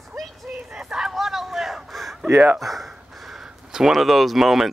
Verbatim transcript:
Sweet Jesus, I want to live. Yeah, it's one of those moments.